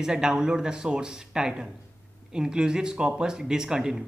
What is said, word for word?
is a download the source title. Inclusive Scopus discontinued.